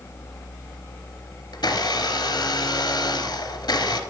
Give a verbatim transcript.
(no speech)